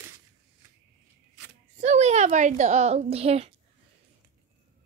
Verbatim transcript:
So we have our dog there.